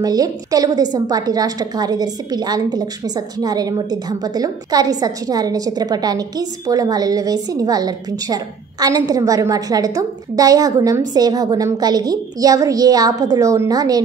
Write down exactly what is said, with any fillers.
MLA Telugu Desam party రాష్ట్ర కార్యదర్శి పిల్లి అనంతలక్ష్మి సత్యనారాయణమూర్తి దంపతులు కర్రి సత్యనారాయణ చిత్రపటానికి పూలమాలలు వేసి నివాళులర్పించారు. అనంతరం వారు మాట్లాడుతూ దయాగుణం, సేవాగుణం కలిగి ఎవరు ఏ ఆపదలో ఉన్నా నేను